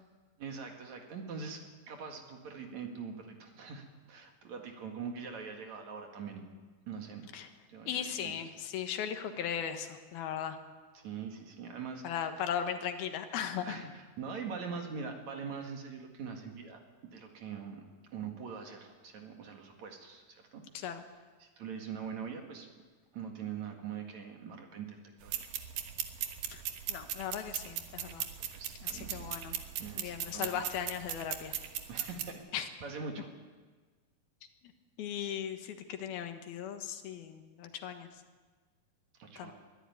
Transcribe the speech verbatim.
Exacto, exacto. Entonces, capaz tu perrito, eh, tu perrito, tu gatico, como que ya le había llegado a la hora también. No sé. Yo, Y yo- sí. sí, sí, yo elijo creer eso, la verdad, Sí, sí, sí. Además, para, para dormir tranquila. no, y vale más, mira, vale más en serio lo que uno hace en vida de lo que um, uno pudo hacer, ¿cierto? O sea, los opuestos, ¿cierto? Claro. Si tú le dices una buena vida, pues no tienes nada como de que no arrepentirte, creo yo. No, la verdad que sí, es verdad. Pues, Así que bueno, mm, bien, me bueno, salvaste años de terapia. fue hace mucho. Y sí, que tenía veintidós, sí, ocho años. Ocho. Tam-